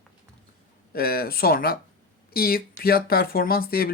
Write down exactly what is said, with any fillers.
Ee, sonra iyi fiyat performans diyebiliriz.